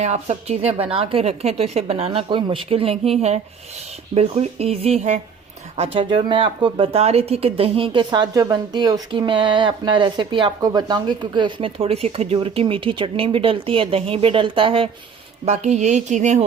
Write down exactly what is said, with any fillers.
आप सब चीज़ें बना के रखें तो इसे बनाना कोई मुश्किल नहीं है, बिल्कुल इजी है। अच्छा, जो मैं आपको बता रही थी कि दही के साथ जो बनती है उसकी मैं अपना रेसिपी आपको बताऊंगी, क्योंकि उसमें थोड़ी सी खजूर की मीठी चटनी भी डलती है, दही भी डलता है, बाकी यही चीज़ें हो